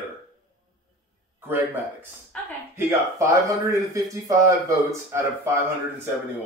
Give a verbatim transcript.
Greg Maddux. Okay. He got five hundred fifty-five votes out of five hundred seventy-one.